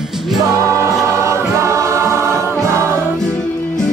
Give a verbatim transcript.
Love, love, love.